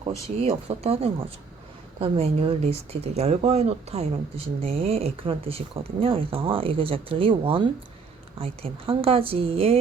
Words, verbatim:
것이 없었다는 거죠. 다음에 annual listed, 열거해 놓다 이런 뜻인데 예, 그런 뜻이거든요. 그래서 exactly one item, 한 가지의